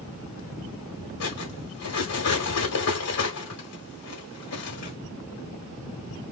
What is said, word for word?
(no speech)